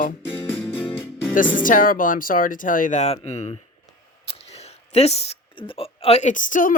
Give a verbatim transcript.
This is terrible. I'm sorry to tell you that. Mm. This, uh, it's still